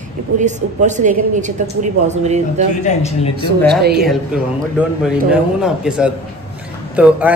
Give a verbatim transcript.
ये पूरी ऊपर से लेकर नीचे तक पूरी बाजू मेरी टेंशन लेती हूँ, मैं आपकी हेल्प करवाऊंगा, डोंट वरी, मैं हूँ ना आपके साथ। तो